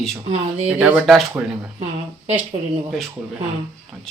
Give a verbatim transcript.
দিছো হ্যাঁ এটা আবার ডাস্ট করে নেবে হ্যাঁ পেস্ট করে নেব পেস্ট করবে হ্যাঁ আচ্ছা